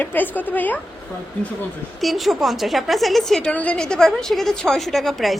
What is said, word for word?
Price কত ভাইয়া? তিনশো পঞ্চাশ। আপনারা চাইলে সেট অনুযায়ী নিতে পারবেন, সেক্ষেত্রে ছয়শো টাকা প্রাইস